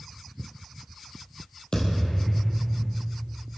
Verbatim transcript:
(no speech)